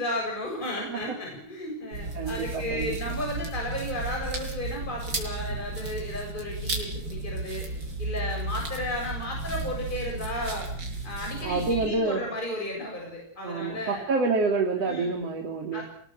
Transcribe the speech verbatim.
அதுக்கு நம்ம வந்து தலைவலி வராத அளவுக்கு வேணா பார்த்துக்கலாம். ஏதாவது ஏதாவது ஒரு டீ வச்சு குடிக்கிறது, இல்லை மாத்திரை. ஆனால் மாத்திரை போட்டுட்டே இருந்தா அடிக்கடி போடுற மாதிரி ஒரு எண்ணம் வருது. அதனால பக்க விளைவுகள் வந்து அதிகமாயிரும்.